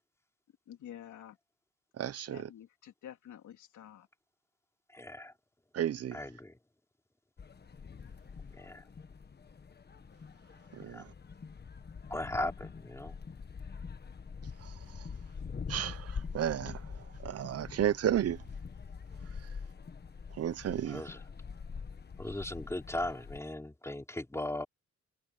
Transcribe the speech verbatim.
Yeah. That shit That needs to definitely stop. Yeah. Crazy. I agree. Yeah. You know. What happened, you know? Man, uh, I can't tell you. I can't tell you. Those, those are some good times, man. Playing kickball.